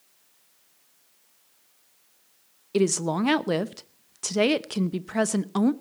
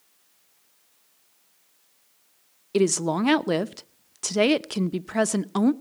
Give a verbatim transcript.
It is long outlived. Today it can be present only